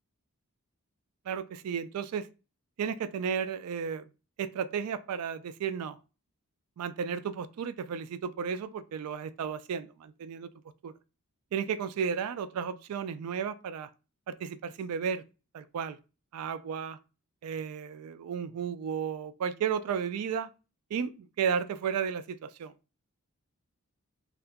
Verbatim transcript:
Claro que sí. Entonces, tienes que tener, eh, estrategias para decir no, mantener tu postura y te felicito por eso, porque lo has estado haciendo, manteniendo tu postura. Tienes que considerar otras opciones nuevas para participar sin beber, tal cual, agua, eh, un jugo, cualquier otra bebida y quedarte fuera de la situación.